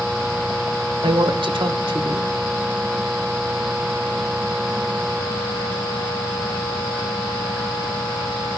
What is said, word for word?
I want to talk to you.